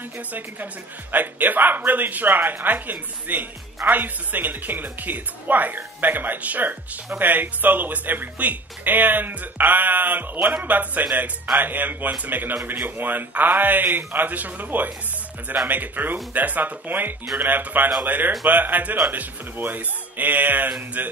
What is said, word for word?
I guess I can kind of sing. Like, if I really try, I can sing. I used to sing in the Kingdom Kids choir back in my church, okay? Soloist every week. And um, what I'm about to say next, I am going to make another video on, I auditioned for The Voice. Did I make it through? That's not the point. You're gonna have to find out later. But I did audition for The Voice, and